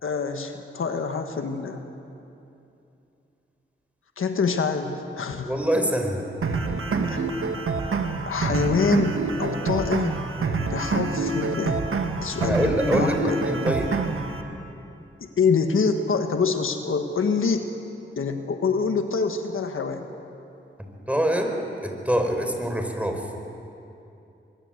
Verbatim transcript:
ماشي طائر حرف ال كنت مش عارف. والله سهل. حيوان أو طائر بحرف ال سؤال. اقول لك اقول لك الاثنين طيب. ايه الاثنين الطائر؟ طب بص بص قول لي يعني قول قول لي الطائر وسيب انا حيوان. الطائر الطائر اسمه الرفراف.